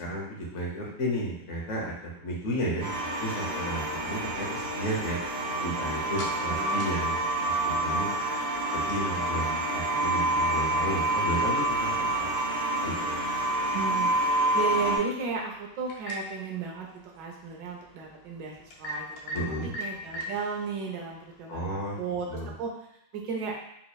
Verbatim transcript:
sekarang aku jadi makin ngerti nih, ternyata ada pemicunya ya. Itu saat melakukan ini pakai kesedihan ya. Kita itu lagi yang aku seperti membuat aku membuat tahun. Oh, dua tahun itu kan. Gitu. Hmm, iya ya, jadi kayak aku tuh kayak pengen banget gitu kan sebenarnya untuk dapetin beasiswa gitu. Nah, tapi Mhm. kayak gagal nih dalam percobaan Oh, aku. Terus gitu. aku mikir kayak